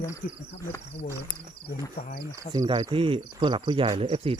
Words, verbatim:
ยังผิดนะครับไม่ power เลนซ้ายนะครับสิ่งใดที่ผู้หลักผู้ใหญ่หรือ เอฟ ซี